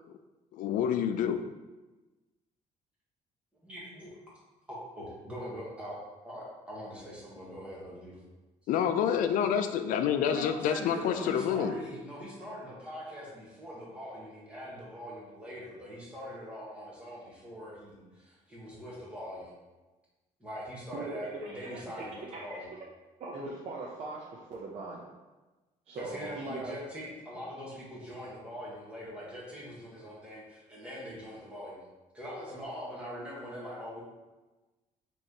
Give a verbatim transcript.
What do you do? You, oh, oh, go ahead. Go. I, I, I wanted to say something, but go ahead, O G. No, go ahead. No, that's the. I mean, No, that's no, he that's my started. question No, to he the room. started. He no, he started the podcast before the volume. He added the volume later, but he started it all on his own before he he was with the volume. Like he started Wait, that, wait, and wait, then he wait. sided with the volume. It was part of Fox before the volume. Because So him, like O G I, Jeff T, a lot of those people joined the volume later. Like Jeff T was doing his own thing, and then they joined the volume. Because I listen to all of them, and I remember when they're like, "Oh,